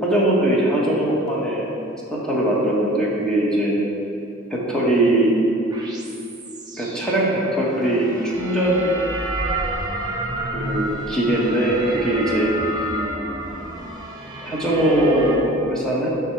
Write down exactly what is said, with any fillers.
하정우도 이제 하정우만의 스타트업을 만들었는데 그게 이제 배터리, 그러니까 차량 배터리 충전 그 기계인데 그게 이제 하정우 회사는